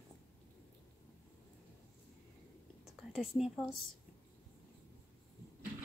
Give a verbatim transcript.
Let's go to sniffles.